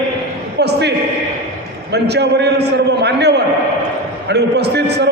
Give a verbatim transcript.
उपस्थित मंचावरील सर्व मान्यवर आणि उपस्थित सर्व